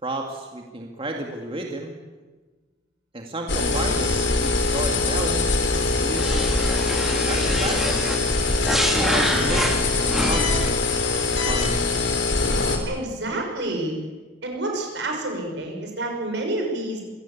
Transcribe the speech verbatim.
props with incredible rhythm, and some combine it with storytelling, music, and dialogue that makes the movie unforgettable. Exactly. And what's fascinating is that in many of these